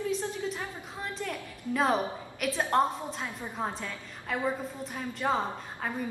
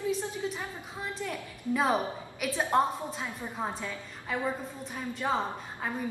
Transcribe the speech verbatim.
It's such a good time for content. No, it's an awful time for content. I work a full-time job. I'm